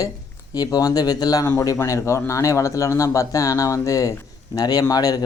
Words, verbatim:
இப்போ வந்து விற்றுலாம் நம்ம முடிவு பண்ணியிருக்கோம். நானே வளர்த்தலான்னு தான் பார்த்தேன், ஆனால் வந்து நிறைய மாடு இருக்குது.